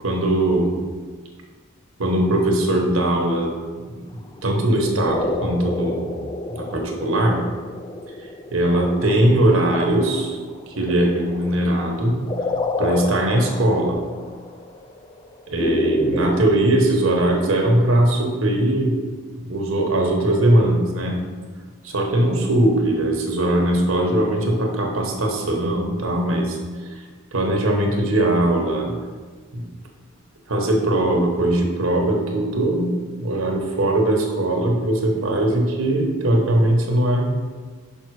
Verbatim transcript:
Quando, quando um professor dá aula, tanto no estado quanto no, na particular, ela tem horários que ele é remunerado para estar na escola. E, na teoria, esses horários eram para suprir os, as outras demandas, né? Só que não supre. Esses horários na escola geralmente é para capacitação, tá? Mas planejamento de aula, fazer prova, corrigir prova, é tudo horário fora da escola que você faz e que, teoricamente, você não é